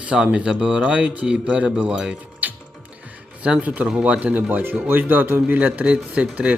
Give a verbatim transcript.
самі забирають і перебивають. Сенсу торгувати не бачу. Ось до автомобіля тридцять три